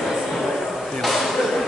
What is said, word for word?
Yeah.